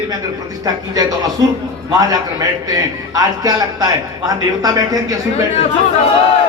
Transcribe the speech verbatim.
में अगर प्रतिष्ठा की जाए तो असुर वहां जाकर बैठते हैं। आज क्या लगता है वहां देवता बैठे हैं कि असुर बैठे हैं?